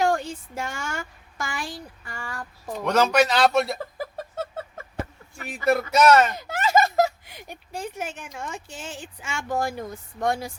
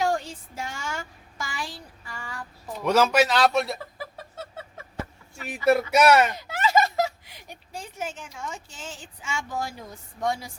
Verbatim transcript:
Ito is the pineapple. Walang pineapple dyan. Cheater ka. It tastes like ano. Okay, it's a bonus. Bonus